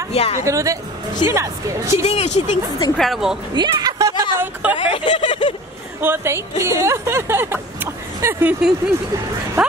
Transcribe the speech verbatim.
Yeah. You're good with it? She's You're not scared. She, think, she thinks it's incredible. Yeah, yeah of course. Right? Well, thank you. Bye.